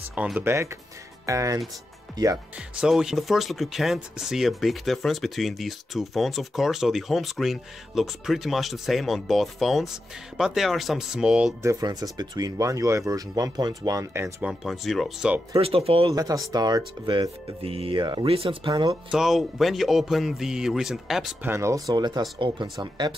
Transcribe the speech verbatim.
on the back. And yeah, so on the first look you can't see a big difference between these two phones, of course. So the home screen looks pretty much the same on both phones, but there are some small differences between One U I version one point one and one point zero. So first of all, let us start with the uh, recents panel. So when you open the recent apps panel, so let us open some apps